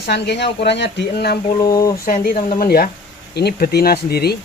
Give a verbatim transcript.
Sankenya ukurannya di enam puluh sentimeter teman-teman ya. Ini betina sendiri.